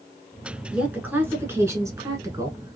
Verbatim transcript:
Yet the classification is practical,